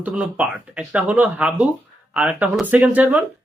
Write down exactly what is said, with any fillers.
গুরুত্বপূর্ণ পার্ট, একটা হলো হাবু আর একটা হলো সেকেন্ড চেয়ারম্যান